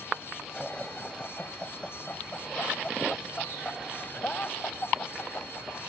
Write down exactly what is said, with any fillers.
(no speech)